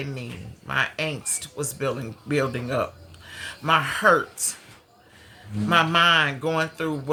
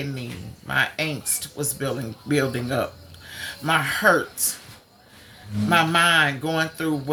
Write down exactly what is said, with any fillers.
me. My angst was building, building up. My hurt, my mind going through